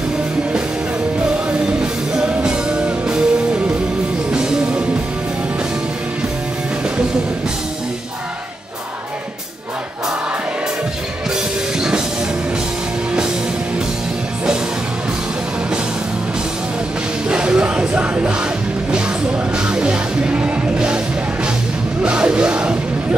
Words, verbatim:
I will